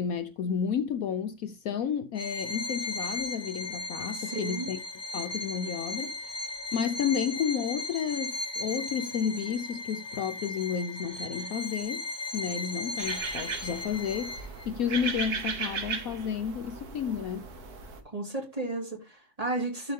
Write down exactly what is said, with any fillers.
médicos muito bons que são é, incentivados a virem para cá, porque Sim. eles têm falta de mão de obra, mas também com outras, outros serviços que os próprios ingleses não querem fazer, né? Eles não estão dispostos a fazer, e que os imigrantes acabam fazendo e suprindo, né? Com certeza. Ah, a gente se